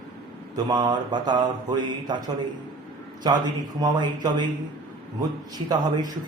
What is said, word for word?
তোমার বাতার হরিত আচলে চাঁদিনী ঘুমাবাই চবে, মুচ্ছিতা হবে সুখী